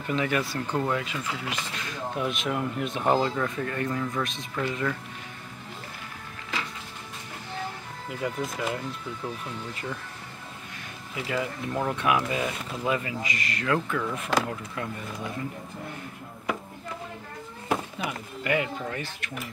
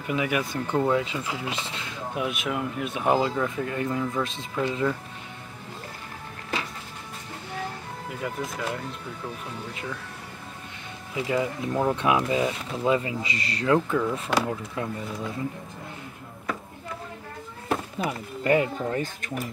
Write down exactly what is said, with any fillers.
And they got some cool action figures. Thought I'd show them. Here's the holographic Alien versus Predator. They got this guy. He's pretty cool from Witcher. They got the Mortal Kombat eleven Joker from Mortal Kombat eleven. Not a bad price, twenty.